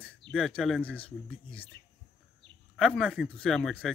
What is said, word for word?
their challenges will be eased. I have nothing to say. I'm excited.